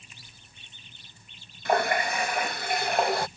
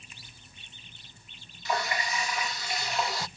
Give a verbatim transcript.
(no speech)